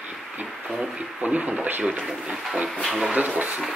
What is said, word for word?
いっぽんいっぽんにほんだったら広いと思うんでいっぽんいっぽんさんかくずつこう進んで